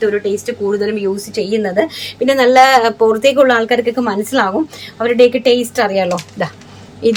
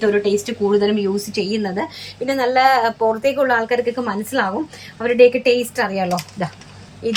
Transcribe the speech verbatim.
ഒരു ടേസ്റ്റ് കൂടുതലും യൂസ് ചെയ്യുന്നത്. പിന്നെ നല്ല പുറത്തേക്കുള്ള ആൾക്കാർക്കൊക്കെ മനസ്സിലാകും, അവരുടെയൊക്കെ ടേസ്റ്റ് അറിയാലോ. ഇതാ